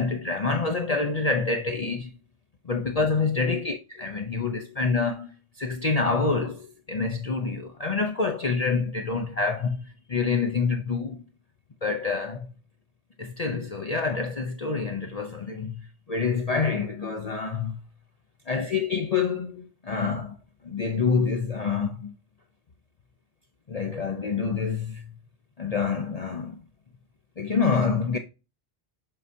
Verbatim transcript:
talented. Rahman wasn't talented at that age, but because of his dedication, I mean, he would spend uh, sixteen hours in a studio. I mean, of course, children they don't have really anything to do, but uh, still, so yeah, that's his story, and it was something very inspiring because uh, I see people uh, they do this uh, like uh, they do this dance uh, like you know